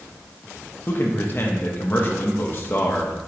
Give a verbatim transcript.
Who can pretend that commercial info star